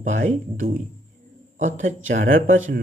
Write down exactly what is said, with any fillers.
by দুই, অর্থাৎ চার আর পাঁচ